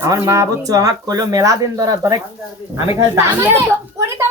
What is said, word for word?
আমার মা বুঝছো আমাকে কইলো মেলা দিন ধরে ধরে আমি খালি দান